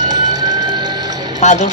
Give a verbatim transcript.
আদর্শ